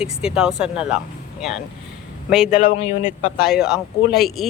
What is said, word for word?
sixty thousand na lang. Yan. May dalawang unit pa tayo. Ang kulay